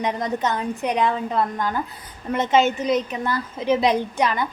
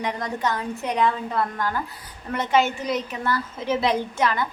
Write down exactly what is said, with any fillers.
ഉണ്ടായിരുന്നു, അത് കാണിച്ചു തരാൻ വേണ്ടി വന്നതാണ്. നമ്മൾ കഴുത്തിൽ വയ്ക്കുന്ന ഒരു ബെൽറ്റാണ്.